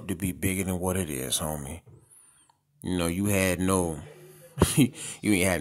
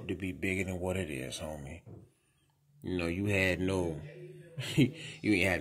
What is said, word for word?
to be bigger than what it is, homie. You know, you had no, you ain't had